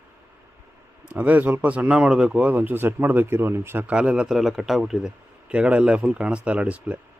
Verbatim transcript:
ಅದೇ ಸ್ವಲ್ಪ ಸಣ್ಣ ಮಾಡಬೇಕು, ಅದೊಂಚೂರು ಸೆಟ್ ಮಾಡಬೇಕಿರೋ ನಿಮಿಷ. ಕಾಲೆಲ್ಲ ಹತ್ರ ಎಲ್ಲ ಕಟ್ಟಾಗ್ಬಿಟ್ಟಿದೆ, ಕೆಳಗಡೆ ಎಲ್ಲ ಫುಲ್ ಕಾಣಿಸ್ತಾ ಇಲ್ಲ ಡಿಸ್ಪ್ಲೇ.